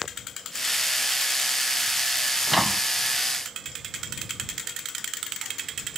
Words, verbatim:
(no speech)